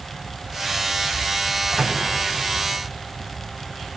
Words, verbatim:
(no speech)